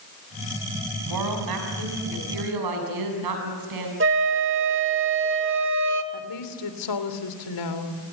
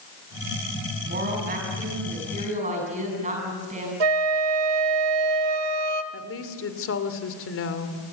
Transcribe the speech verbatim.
Moral axioms, material ideas notwithstanding. At least it solaces to know